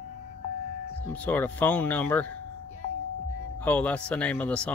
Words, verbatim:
Some sort of phone number. Oh, that's the name of the song.